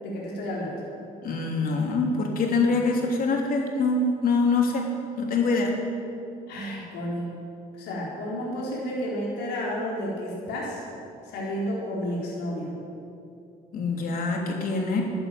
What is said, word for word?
¿De qué te estoy hablando? Mm, no, ¿por qué tendría que decepcionarte? No, no, no sé, no tengo idea. Ay, Connie, o sea, ¿cómo es posible que no he enterado de que estás saliendo con mi exnovio? Ya, ¿qué tiene?